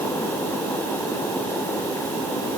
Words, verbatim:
(no speech)